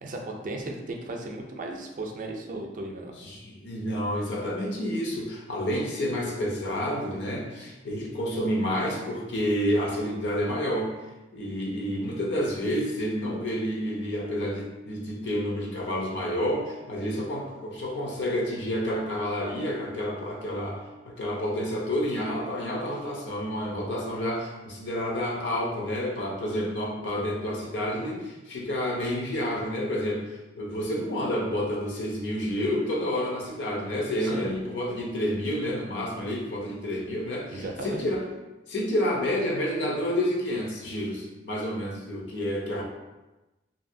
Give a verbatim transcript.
essa potência ele tem que fazer muito mais esforço, não é isso ou eu estou enganado? Não, exatamente isso. Além de ser mais pesado, né, ele consome mais porque a salinidade é maior. E, e muitas das vezes ele não, ele, ele apesar de, de de ter um número de cavalos maior, mas ele só, con- só consegue atingir aquela cavalaria, aquela, aquela, aquela potência toda em alta, em alta rotação, em uma rotação já considerada alta, né? Pra, por exemplo, para dentro da cidade fica meio inviável, né? Por exemplo, você não anda botando seis mil giro toda hora na cidade, né? Você anda ali por Sim, volta de três mil, né? No máximo ali, por volta de três mil, né? Se exatamente. tirar, se tirar a média, a média dá dois mil e quinhentos giros, mais ou menos, do que é, que é